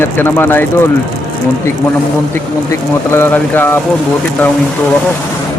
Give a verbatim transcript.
Ingat ka naman, idol. Muntik mo ng muntik, muntik mo talaga kami kahapon. Buti tawang hinto ako.